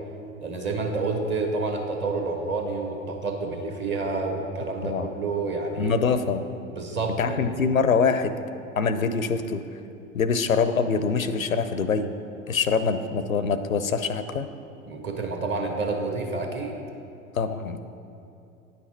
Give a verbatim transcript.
لان زي ما انت قلت طبعا التطور العمراني والتقدم اللي فيها والكلام ده اه كله يعني. النظافة. انت عارف بالظبط. ان في مرة واحد عمل فيديو شفته، لبس شراب ابيض ومشي في الشارع في دبي، الشراب ما ما تو- ما توسخش حتى. من كتر ما طبعا البلد نظيفة اكيد. طبعا.